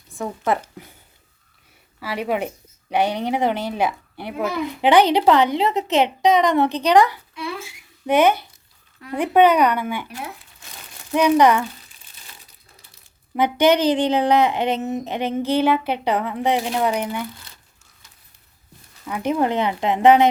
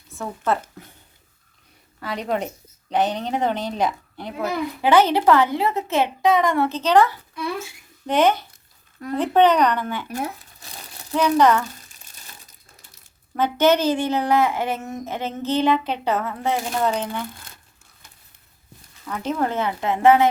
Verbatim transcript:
Super, അടിപൊളി. ലൈനിങ്ങിന് തുണിയില്ല. ഇനി പോയി എടാ ഇതിൻ്റെ പല്ലുമൊക്കെ കെട്ടാടാ, നോക്കിക്കേടാ. ദേ അതിപ്പോഴാണ് കാണുന്നത്. വേണ്ട മറ്റേ രീതിയിലുള്ള രംഗീല കെട്ടോ എന്താ ഇതിന് പറയുന്നത്? അടിപൊളിയാട്ടോ. എന്താണ്